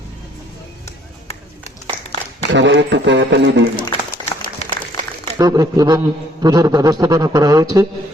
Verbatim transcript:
সবাই একটু করতালি দিন। এবং পুজোর ব্যবস্থাপনা করা হয়েছে।